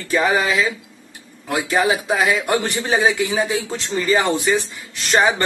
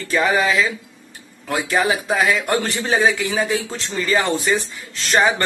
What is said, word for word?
क्या राय है और क्या लगता है। और मुझे भी लग रहा है कहीं ना कहीं कुछ मीडिया हाउसेस शायद